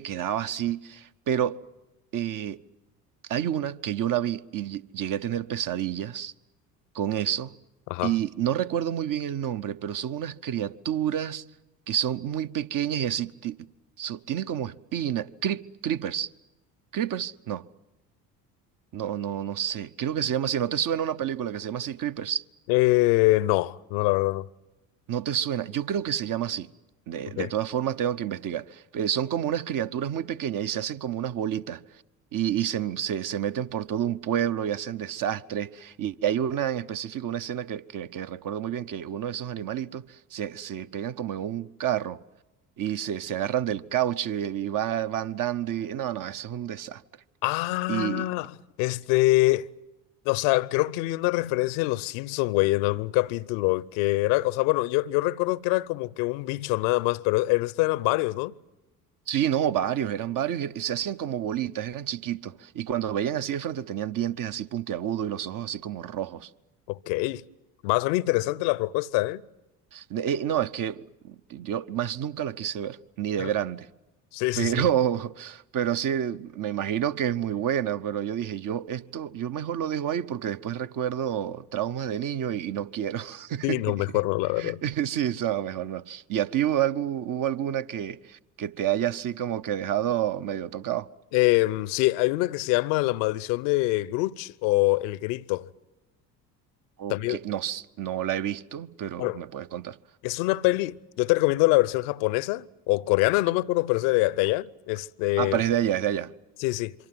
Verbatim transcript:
quedaba así, pero eh, hay una que yo la vi y lle- llegué a tener pesadillas con eso, Ajá. y no recuerdo muy bien el nombre, pero son unas criaturas que son muy pequeñas y así, ti- so- tienen como espina, creep- creepers, creepers, no, no, no, no sé, creo que se llama así, ¿no te suena una película que se llama así, Creepers? Eh, no, no, la verdad no. ¿No te suena? Yo creo que se llama así. De, de Ok. todas formas, tengo que investigar. Eh, son como unas criaturas muy pequeñas y se hacen como unas bolitas. Y, y se, se- se meten por todo un pueblo y hacen desastres. Y, hay una en específico, una escena que, que- que recuerdo muy bien, que uno de esos animalitos se, se pegan como en un carro y se, se agarran del caucho y, y va, van dando. Y, no, no, eso es un desastre. Y Ah, este, o sea, creo que vi una referencia en Los Simpson, güey, en algún capítulo, que era, o sea, bueno, yo, yo recuerdo que era como que un bicho nada más, pero en esta eran varios, ¿no? sí, no, varios, eran varios y y se hacían como bolitas, eran chiquitos. Y cuando veían así de frente tenían dientes así puntiagudos y los ojos así como rojos. Ok, va a ser interesante la propuesta, ¿eh? Eh, no, es que yo más nunca la quise ver, ni de grande. Sí, sí, sí. Pero, pero sí, me imagino que es muy buena, pero yo dije, yo esto, yo mejor lo dejo ahí porque después recuerdo traumas de niño y, y no quiero. Sí, no, mejor no, la verdad. Sí, no, mejor no. ¿Y a ti hubo, algu- hubo alguna que, que te haya así como que dejado medio tocado? Em, sí, hay una que se llama La Maldición de Gruch o El Grito. Ok, También, no, s- no la he visto, pero me bueno, puedes contar. es una peli, yo te recomiendo la versión japonesa o coreana, no me acuerdo, pero es de, de allá. Ah, pero es Este, de allá, es de allá. sí, sí.